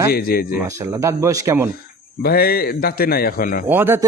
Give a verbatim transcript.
জি জি জি মাশাআল্লাহ। দাঁত বয়স কেমন ভাই? দাঁতে নাই এখনো। ও দাঁতে